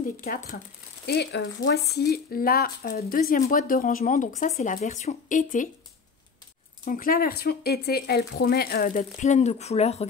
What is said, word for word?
des quatre. Et euh, voici la euh, deuxième boîte de rangement. Donc ça, c'est la version été. Donc la version été, elle promet euh, d'être pleine de couleurs. Regardez.